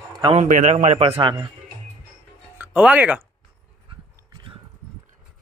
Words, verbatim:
हम बेंद्रा को हमारे परेशान है। अब आगे का